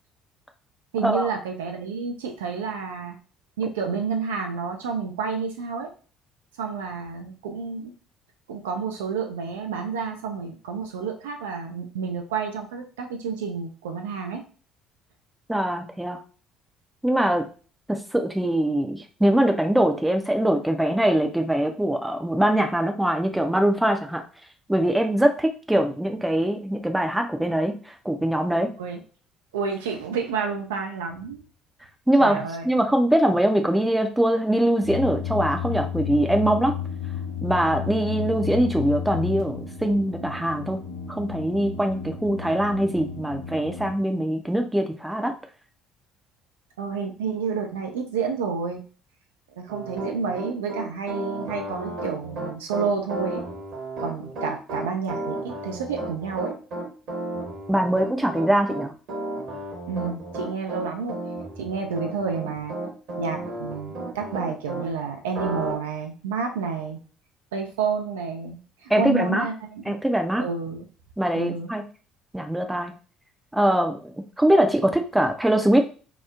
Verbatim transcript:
Hình như là Ờ. cái vé đấy chị thấy là như kiểu bên ngân hàng nó cho mình quay hay sao ấy. Xong là cũng cũng có một số lượng vé bán ra, xong rồi có một số lượng khác là mình được quay trong các các cái chương trình của ngân hàng ấy. À thế à? Nhưng mà thật sự thì nếu mà được đánh đổi thì em sẽ đổi cái vé này lấy cái vé của một ban nhạc nào nước ngoài như kiểu Maroon năm chẳng hạn. Bởi vì em rất thích kiểu những cái những cái bài hát của bên đấy, của cái nhóm đấy. Ui, ui chị cũng thích Maroon năm lắm. Nhưng Trời mà ơi. nhưng mà không biết là mấy ông ấy có đi tour đi lưu diễn ở châu Á không nhỉ? Bởi vì em mong lắm. Mà đi lưu diễn thì chủ yếu toàn đi ở Sing với cả Hàn thôi, không thấy đi quanh cái khu Thái Lan hay gì, mà vé sang bên mấy cái nước kia thì khá là đắt. Ờ, hình, hình như đợt này ít diễn rồi, không thấy diễn mấy, với cả hay hay có cái kiểu solo thôi, còn cả cả ban nhạc thì ít thấy xuất hiện cùng nhau ấy. Bài mới cũng chẳng thấy ra chị nhỉ? Ừ, chị nghe lâu lắm rồi, chị nghe từ cái thời mà nhạc các bài kiểu như là Animal này, Map này, Payphone này, Em thích bài Map, Obama này. em thích bài Map, Ừ, bài đấy ừ. hay, nhạc đưa tai. Ờ, không biết là chị có thích cả Taylor Swift.